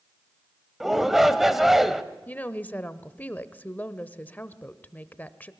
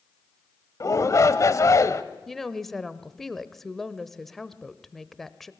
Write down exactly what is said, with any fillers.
You know, he said Uncle Felix, who loaned us his houseboat to make that trip